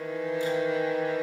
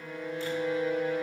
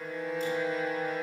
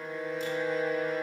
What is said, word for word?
(no speech)